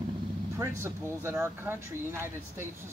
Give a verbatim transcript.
principles that our country, United States, is